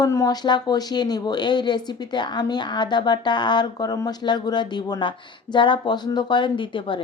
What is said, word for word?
এখন মশলা কষিয়ে নিব। এই রেসিপিতে আমি আদা বাটা আর গরম মশলার গুঁড়া দিব না, যারা পছন্দ করেন দিতে পারেন।